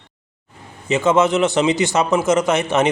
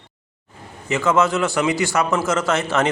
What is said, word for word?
एका बाजूला समिती स्थापन करत आहेत आणि